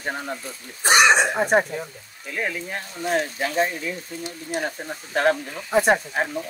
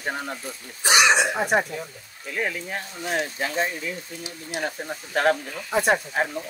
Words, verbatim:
ᱠᱟᱱᱟ ᱫᱚᱥ ᱵᱤᱥ ᱟᱪᱪᱷᱟ ᱟᱪᱪᱷᱟ ᱛᱮᱞᱮ ᱟᱹᱞᱤᱧᱟ ᱚᱱᱟ ᱡᱟᱸᱜᱟ ᱤᱲᱤ ᱦᱟᱹᱥᱩ ᱧᱚᱜ ᱞᱤᱧᱟ ᱱᱟᱥᱮ ᱱᱟᱥᱮ ᱛᱟᱲᱟᱢ ᱡᱚᱦᱚᱜ ᱟᱪᱪᱷᱟ ᱟᱪᱪᱷᱟ ᱟᱨ